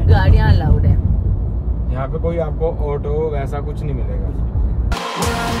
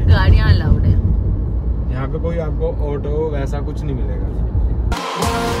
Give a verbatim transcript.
गाड़ियाँ अलाउड है यहाँ पे, कोई आपको ऑटो वैसा कुछ नहीं मिलेगा।